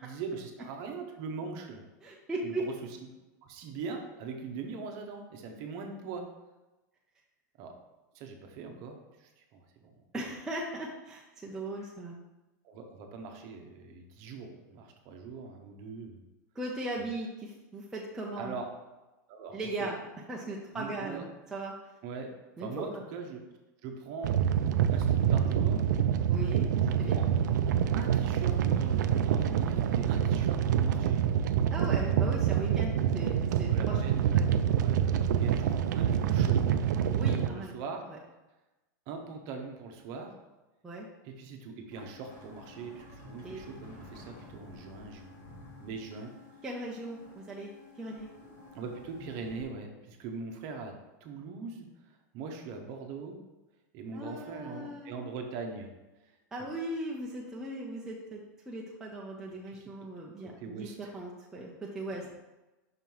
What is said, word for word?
Je disais: «Mais ça sert à rien tout le manche là. Je me brosse aussi aussi bien avec une demi brosse à dents et ça me fait moins de poids». Alors ça j'ai pas fait encore, je me suis dit: «Bon c'est bon, C'est drôle ça. on va on va pas marcher, heu, dix jours, on marche trois jours, un ou deux». Côté habits, qu'est-ce vous faites comment? Alors alors Les côté gars, parce que trois gars, alors, ça va? ouais, enfin Mais moi en tout cas je je prends un slip par jour, Oui, je très bien. prends un t-shirt pour dormir et un t-shirt pour marcher. Ah ouais, bah oui, c'est un week-end, c'est c'est Voilà, proche. ouais, Ouais. ouais, et je prends un pull chaud Oui, pour le normal, ouais. soir, un pantalon pour le soir Ouais. et puis c'est tout. Et puis un short pour marcher, parce que il fait Et chaud quand même, on fait ça plutôt en juin, ju mai-juin. Quelle région vous allez? Pyrénées? On va plutôt Pyrénées, ouais, puisque mon frère est à Toulouse, moi je suis à Bordeaux et mon grand frère est en est Ah! en Bretagne. Ah Donc oui, vous êtes oui, vous êtes tous les trois dans dans des régions, heu, bien côté ouest. différentes, ouais, côté ouest.